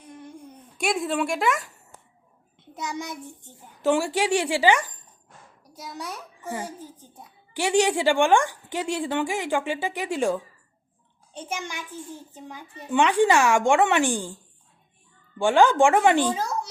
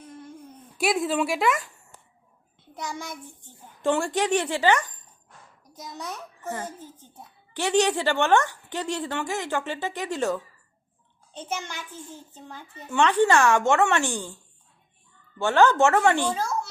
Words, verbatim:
কে দিয়েছে তোমাকে এটা? তোমাকে কে দিয়েছে এটা? কে দিয়েছে এটা বলো? কে দিয়েছে তোমাকে এই চকলেটটা? কে দিল? এটা মাছি দিয়েছে। মাছি না, বড় মানি। বলো, বড় মানি।